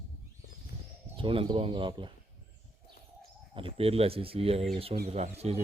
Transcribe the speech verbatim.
చూడండి ఎంత బాగుందో లోపల. అది పేర్లు రాసేసి యశ్వంత్ రాసేసి